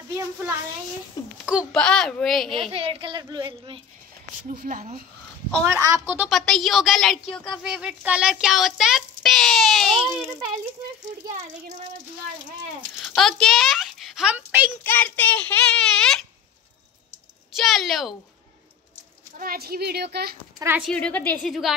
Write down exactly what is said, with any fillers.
अभी हम फुला रहे हैं ये गुब्बारे। फेवरेट कलर ब्लू है, मैं ब्लू फुला रहा हूँ। और आपको तो पता ही होगा लड़कियों का फेवरेट कलर क्या होता है, पिंक। ये तो पहले इसमें फूट गया, लेकिन हमारा जुगाड़ है। ओके हम पिंक करते हैं, चलो। और आज की वीडियो का और आज की वीडियो का देसी जुगाड़